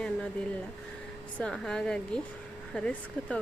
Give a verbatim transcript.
ಅನ್ನೋದಿಲ್ಲ. ಸೊ ಹಾಗಾಗಿ ರಿಸ್ಕ್ ತಗೊ